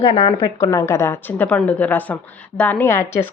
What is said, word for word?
నానబెట్టుకున్నాం కదా చింతపండు రసం, దాన్ని యాడ్ చేసుకుంటాం.